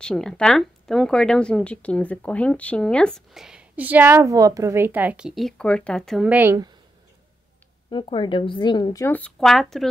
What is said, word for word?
correntinha, tá? Então, um cordãozinho de quinze correntinhas. Já vou aproveitar aqui e cortar também um cordãozinho de uns quatro